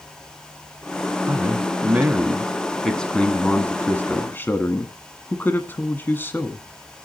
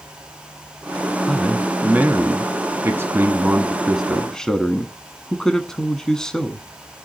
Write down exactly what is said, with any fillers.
"Ah, Mary!" exclaimed Monte Cristo, shuddering, "who could have told you so?"